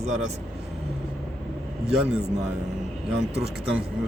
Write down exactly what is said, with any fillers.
Зараз я не знаю. Я вам трошки там